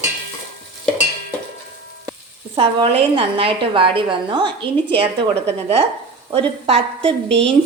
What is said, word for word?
സവോളയും നന്നായിട്ട് വാടി വന്നു. ഇനി ചേർത്ത് കൊടുക്കുന്നത് ഒരു പത്ത് ബീൻസ്